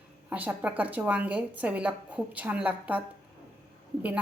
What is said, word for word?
अशा प्रकारचे वांगे चवीला खूप छान लागतात. बिना